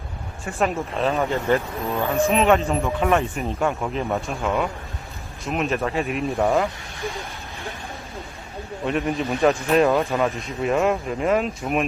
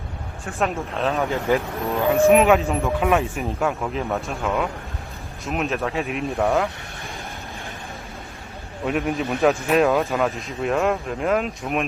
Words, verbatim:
색상도 다양하게 몇, 어, 한 스무 가지 정도 컬러 있으니까 거기에 맞춰서 주문 제작해 드립니다. 언제든지 문자 주세요. 전화 주시고요. 그러면 주문